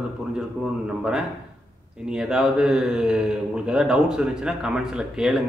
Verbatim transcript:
புரிஞ்சிருக்கும்னு நம்புகிறேன். இனி ஏதாவது உங்களுக்கு ஏதாவது டவுட்ஸ் இருந்துச்சுன்னா கமெண்ட்ஸில் கேளுங்க.